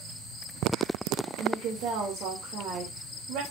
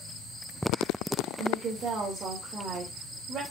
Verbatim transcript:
And the gazelles all cried,